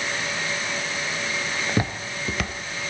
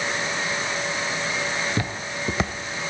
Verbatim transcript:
(no speech)